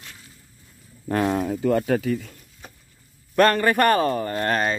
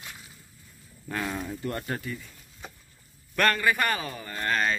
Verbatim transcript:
Nah, itu ada di Bang Rival.